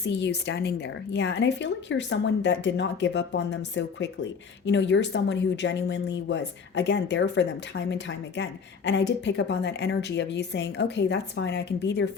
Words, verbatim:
see you standing there. Yeah. And I feel like you're someone that did not give up on them so quickly. You know, you're someone who genuinely was, again, there for them time and time again. And I did pick up on that energy of you saying, okay, that's fine. I can be there